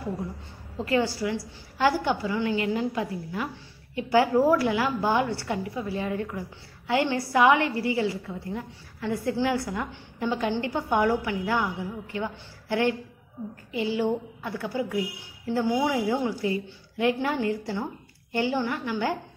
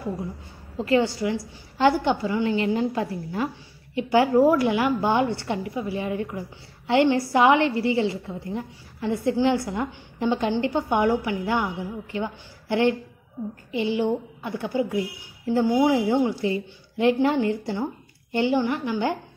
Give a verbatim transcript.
போகணும். ஓகேவா ஸ்டூடெண்ட்ஸ்? அதுக்கப்புறம் நீங்கள் என்னென்னு பார்த்தீங்கன்னா, இப்போ ரோட்லலாம் பால் வச்சு கண்டிப்பாக விளையாடவே கூடாது. அதேமாதிரி சாலை விதிகள் இருக்குது பார்த்திங்கன்னா, அந்த சிக்னல்ஸ் எல்லாம் நம்ம கண்டிப்பாக ஃபாலோ பண்ணி தான் ஆகணும். ஓகேவா? ரெட், எல்லோ, அதுக்கப்புறம் க்ரீன், இந்த மூணு இதுவும் உங்களுக்கு தெரியும். ரெட்னா நிறுத்தணும், எல்லோனா நம்ம